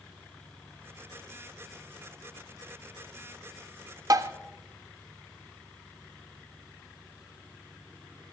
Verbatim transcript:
(no speech)